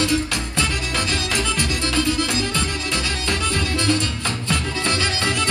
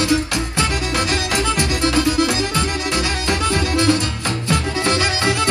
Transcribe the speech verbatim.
(no speech)